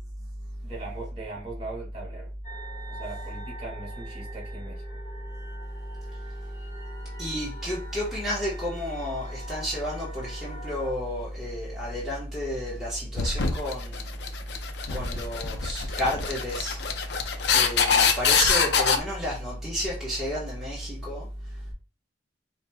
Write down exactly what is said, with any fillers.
de ambos, de ambos lados del tablero. O sea, la política no es un chiste aquí en México. ¿Y qué, qué opinas de cómo están llevando, por ejemplo, eh, adelante la situación con, con los cárteles? Eh, me parece, por lo menos las noticias que llegan de México,